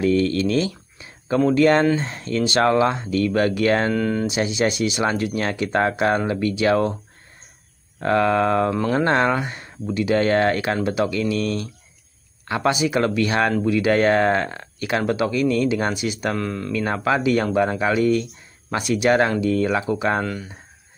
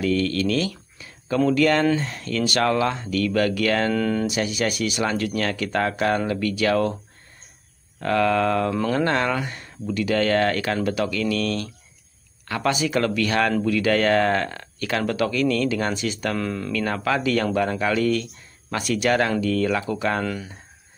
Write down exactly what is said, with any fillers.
Kali ini. Kemudian insya Allah di bagian sesi-sesi selanjutnya kita akan lebih jauh uh, mengenal budidaya ikan betok ini. Apa sih kelebihan budidaya ikan betok ini dengan sistem mina padi yang barangkali masih jarang dilakukan